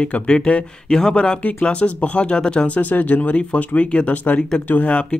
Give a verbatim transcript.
एक अपडेट है। यहाँ पर आपकी क्लासेस बहुत ज़्यादा चांसेस है जनवरी फर्स्ट वीक या दस तारीख तक जो है आपकी